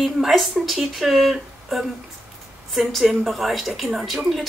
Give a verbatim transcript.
Die meisten Titel ähm, sind im Bereich der Kinder- und Jugendliteratur.